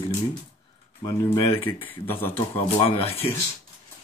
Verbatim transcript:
Maar nu merk ik dat dat toch wel belangrijk is.